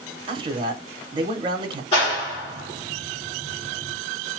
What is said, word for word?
After that, they went round the camp.